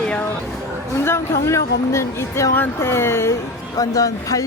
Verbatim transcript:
운전 경력 없는 이재용한테 완전 발